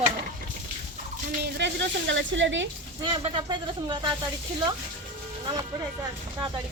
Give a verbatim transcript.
আমি ফ্রেশ রসুন গেলে ছিলে দিই। হ্যাঁ বেটা ফ্রেশ রসুন গেলে তাড়াতাড়ি ছিল, নামাজ পড়াইতে তাড়াতাড়ি